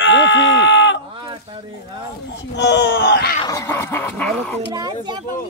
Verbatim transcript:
Luffy. Ah, tadi kan. Gracias,